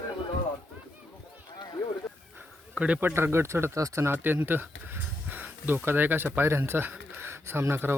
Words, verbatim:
कडेपठार गड चढत असताना अत्यंत धोकादायक अशा पायऱ्यांचा सामना करावा